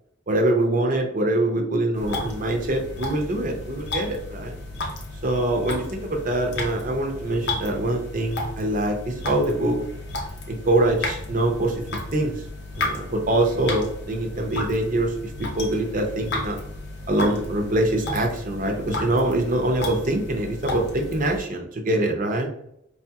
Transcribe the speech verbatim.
Whatever we wanted, whatever we put in our own mindset, we will do it. We will get it, right? So when you think about that, uh, I wanted to mention that one thing I like is how the book encourage no positive things, uh, but also I think it can be dangerous if people believe that thinking a- alone replaces action, right? Because you know it's not only about thinking it; it's about taking action to get it right.